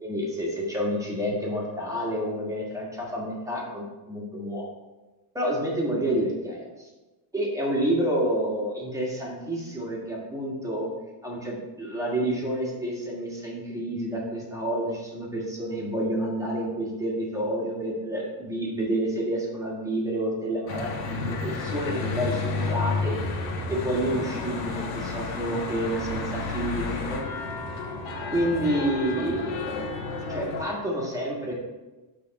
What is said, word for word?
Quindi se, se c'è un incidente mortale, uno viene tranciato a metà, com- comunque muore. Però Smette di morire di vecchiaia. E è un libro interessantissimo perché appunto a un cer- la religione stessa è messa in crisi da questa cosa, ci sono persone che vogliono andare in quel territorio per vi- vedere se riescono a vivere oltre le malattie, persone che magari sono malate e vogliono uscirne perché soffrono pene senza fine, no? Quindi, cioè, partono sempre.